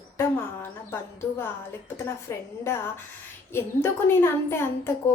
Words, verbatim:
ఇష్టమా, నా బంధువా, లేకపోతే నా ఫ్రెండా, ఎందుకు నేను అంటే అంత కో